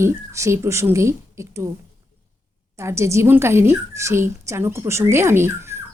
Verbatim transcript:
সেই প্রসঙ্গেই একটু তার যে জীবন কাহিনী সেই চাণক্য প্রসঙ্গে আমি